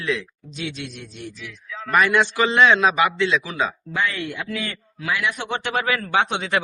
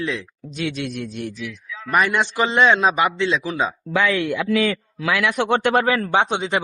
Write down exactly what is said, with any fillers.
জি জি জি জি জি minus করলে না বাদ দিলে কোনটা ভাই? আপনি মাইনাসও করতে পারবেন, বাদও দিতে